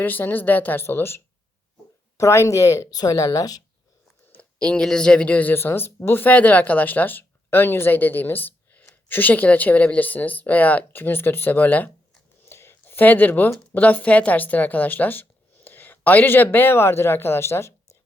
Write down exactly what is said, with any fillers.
Verirseniz D ters olur. Prime diye söylerler. İngilizce video izliyorsanız. Bu F'dir arkadaşlar. Ön yüzey dediğimiz. Şu şekilde çevirebilirsiniz. Veya küpünüz kötüyse böyle. F'dir bu. Bu da F terstir arkadaşlar. Ayrıca B vardır arkadaşlar.